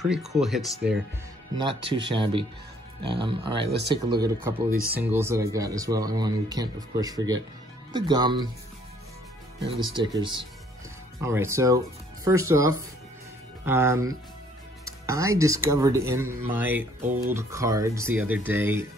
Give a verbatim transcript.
pretty cool hits there. Not too shabby. Um, all right, let's take a look at a couple of these singles that I got as well. And we can't, of course, forget the gum and the stickers. All right, so first off, um, I discovered in my old cards the other day